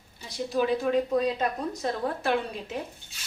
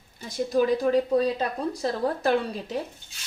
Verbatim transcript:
असे थोडे थोडे पोहे टाकून सर्व तळून घेते।